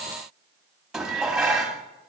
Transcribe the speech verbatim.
(no speech)